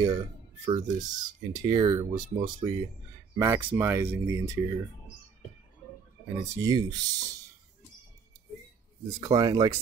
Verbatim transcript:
for this interior was mostly maximizing the interior and its use. This client likes